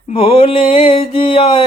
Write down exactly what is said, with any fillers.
भोले जी आए